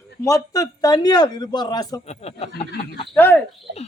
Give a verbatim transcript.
மொத்த தண்ணியா இருக்குதுப்பா ரசம்.